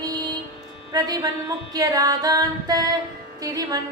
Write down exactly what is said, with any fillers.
प्रतिमन्मुख्य रागान्त तिरिमन्